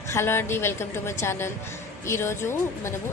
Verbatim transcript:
Hello అండి, welcome to my channel. ఈరోజు మనము